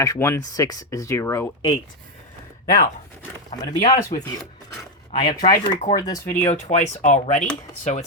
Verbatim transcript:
one six zero eight. Now, I'm going to be honest with you. I have tried to record this video twice already, so it's